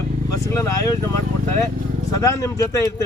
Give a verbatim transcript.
ಬಸ್ಗಳನ್ನು ಆಯೋಜನೆ ಮಾಡಿಕೊಡ್ತಾರೆ. ಸದಾ ನಿಮ್ಮ ಜೊತೆ ಇರ್ತೇವೆ.